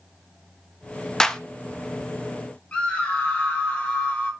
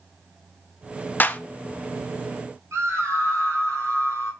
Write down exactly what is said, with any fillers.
(no speech)